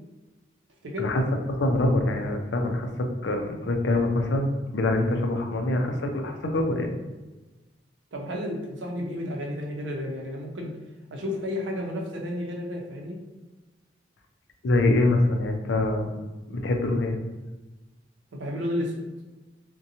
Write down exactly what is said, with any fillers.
انا تفتكر؟ حاسك اصلا رابر يعني، انا فاهم، انا حاسك من طريقة كلامك مثلا بعيد عن انت شبه حماني، انا حاسك لا حاسك رابر يعني. طب هل تنصحني بايه من اغاني تاني غير الراب؟ يعني انا ممكن اشوف اي حاجه منافسه تاني غير الراب، فاهمني؟ زي ايه مثلا يعني انت بتحب تقول ايه؟ انا بحب اللون الاسود.